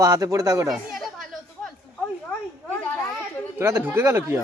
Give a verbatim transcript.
হাতে পড়ে থাকোটা তোরা তো ঢুকে গেল কি